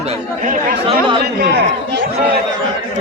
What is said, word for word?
है।